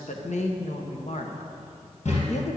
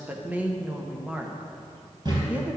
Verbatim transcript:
but made no remark. The other